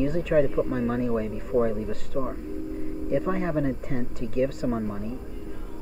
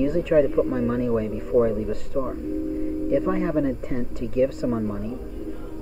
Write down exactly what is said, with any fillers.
I usually try to put my money away before I leave a store. If I have an intent to give someone money,